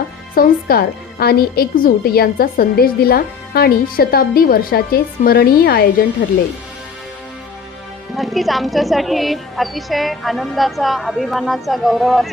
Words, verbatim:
संस्कार आणि एकजूट यांचा संदेश दिला आणि शताब्दी वर्षाचे स्मरणीय आयोजन ठरले। नक्कीच आमच्यासाठी अतिशय आनंदाचा, अभिमानाचा, गौरवाचा